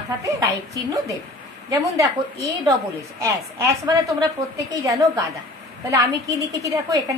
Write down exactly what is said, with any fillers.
মাথাতে রাইট চিহ্ন দেবে। যেমন দেখো এ ডবল এস, অ্যাস, অ্যাস মানে তোমরা প্রত্যেকেই জানো গাদা। তাহলে আমি কি লিখেছি দেখো এখানে